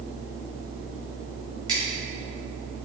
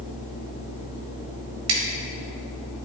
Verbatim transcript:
(no speech)